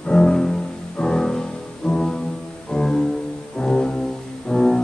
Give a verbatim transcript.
(no speech)